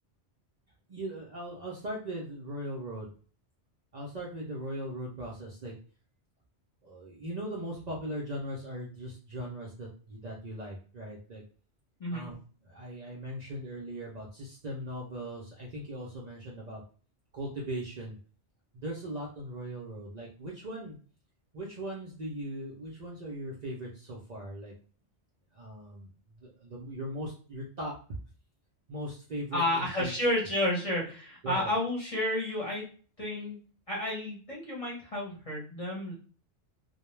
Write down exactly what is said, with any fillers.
You know, I'll I'll start with Royal Road. I'll start with the Royal Road process. Like, uh, you know, the most popular genres are just genres that that you like, right? Like, Mm-hmm. um, I I mentioned earlier about system novels. I think you also mentioned about cultivation. There's a lot on Royal Road. Like, which one, which ones do you, which ones are your favorites so far? Like, um, the, the your most your top most favorite Uh, issue. sure, sure, sure. Go Uh, I ahead. will share you. I think I, I think you might have heard them.